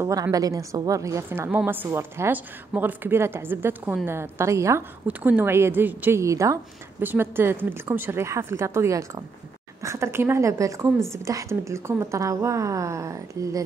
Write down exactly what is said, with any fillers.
صور عم باليني نصور، هي فينالمون ما صورتهاش. مغرف كبيره تاع زبده تكون طريه وتكون نوعيه جيده باش ما تمدلكمش الريحه في الكاطو ديالكم، خاطر كيما على بالكم الزبده حتمد لكم الطراوه